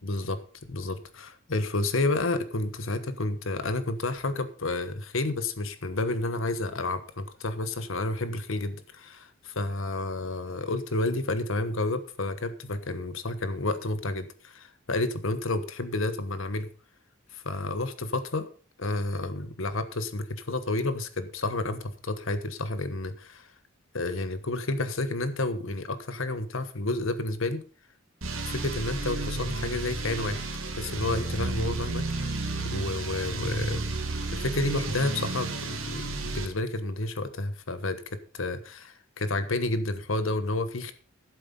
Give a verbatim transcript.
بالظبط بالظبط. الفروسية بقى كنت ساعتها، كنت أنا كنت رايح أركب آه، خيل، بس مش من باب إن أنا عايز ألعب، أنا كنت رايح بس عشان أنا بحب الخيل جدا. فقلت لوالدي، فقال لي تمام جرب، فركبت، فكان بصراحة كان وقت ممتع جدا. فقال لي طب لو أنت لو بتحب ده، طب ما نعمله. فرحت فترة آه، لعبت، بس ما كانتش فترة طويلة، بس كانت بصراحة من أمتع فترات حياتي بصراحة، لأن آه، يعني ركوب الخيل بيحسسك إن أنت و- يعني أكتر حاجة ممتعة في الجزء ده بالنسبة لي، فكرة إن أنت والحصان حاجة زي كائن واحد، بس اللي هو أنت فاهم هو فاهمك. و و و الفكرة دي لوحدها بصراحة بالنسبة لي كانت مدهشة وقتها. ف- فكانت كانت عجباني جدا الحوار ده، وإن هو فيه